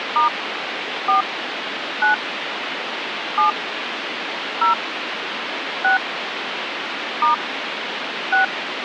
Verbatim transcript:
(no speech)